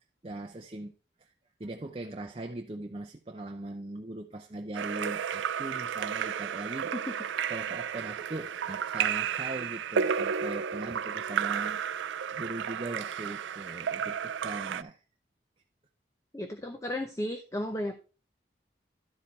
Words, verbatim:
Gak sesim jadi aku kayak ngerasain gitu gimana sih pengalaman guru pas ngajarin aku misalnya gitu apalagi kalau keadaan aku tuh nakal-nakal gitu sampai pernah ditegur sama guru juga waktu itu gitu kan. Ya tapi kamu keren sih, kamu banyak